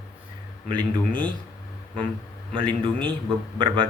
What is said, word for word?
melindungi mem, melindungi berbagai